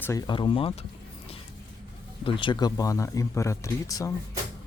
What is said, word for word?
Цей аромат Dolce Gabbana Імператриця.